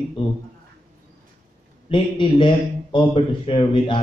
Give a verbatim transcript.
to link the left over to share with us.